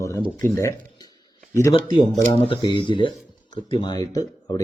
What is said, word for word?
പറഞ്ഞ ബുക്കിൻ്റെ ഇരുപത്തി ഒമ്പതാമത്തെ പേജിൽ കൃത്യമായിട്ട് അവിടെ